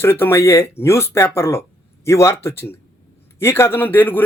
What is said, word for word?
ప్రచురితమయ్యే news పేపర్లో ఈ వార్త వచ్చింది. ఈ కథనం దేని గురించి